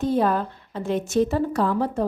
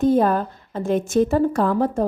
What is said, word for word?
ತೀಯಾ ಅಂದರೆ ಚೇತನ್ ಕಾಮತ್